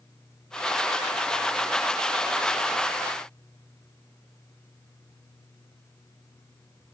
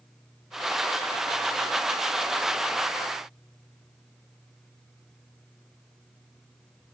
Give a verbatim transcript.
(no speech)